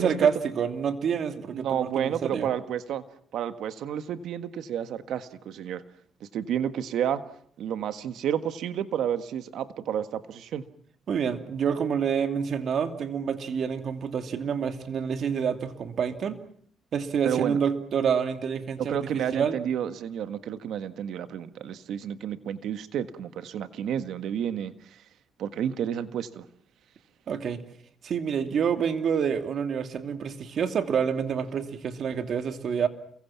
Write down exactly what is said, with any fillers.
sarcástico, no tienes por qué No, bueno, pero para el puesto, para el puesto no le estoy pidiendo que sea sarcástico, señor. Le estoy pidiendo que sea lo más sincero posible para ver si es apto para esta posición. Muy bien, yo como le he mencionado, tengo un bachiller en computación y una maestría en análisis de datos con Python. Estoy Pero haciendo bueno, un doctorado en inteligencia no creo que me haya entendido, señor, no creo que me haya entendido la pregunta. Le estoy diciendo que me cuente usted como persona quién es, de dónde viene, por qué le interesa el puesto. Ok, sí, mire, yo vengo de una universidad muy prestigiosa, probablemente más prestigiosa en la que tú hayas estudiado.